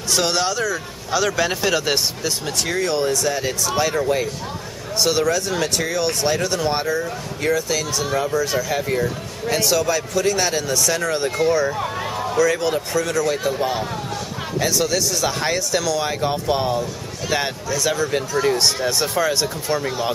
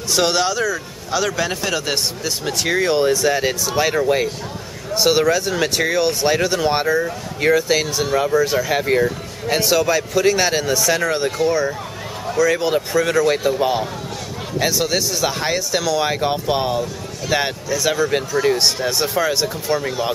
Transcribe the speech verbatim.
So the other other benefit of this, this material is that it's lighter weight. So the resin material is lighter than water, urethanes and rubbers are heavier. Right. And so by putting that in the center of the core, we're able to perimeter weight the ball. And so this is the highest M O I golf ball that has ever been produced as far as a conforming ball